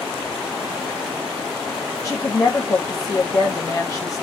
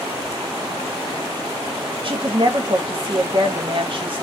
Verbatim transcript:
She could never hope to see again the man she